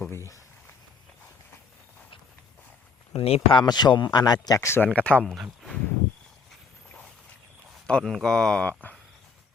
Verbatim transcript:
วันนี้พามาชมอาณาจักรสวนกระท่อมครับต้นก็